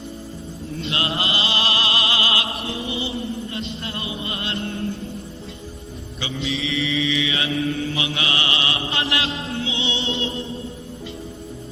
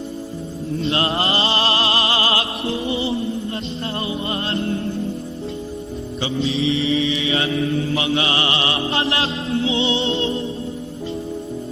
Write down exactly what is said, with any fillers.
na akong asawan. Kami ang mga anak mo,